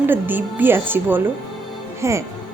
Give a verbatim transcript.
আমরা দিব্যি আছি বলো। হ্যাঁ,